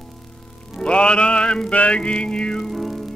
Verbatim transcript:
But I'm begging you,